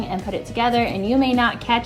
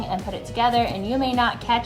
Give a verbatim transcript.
and put it together, and you may not catch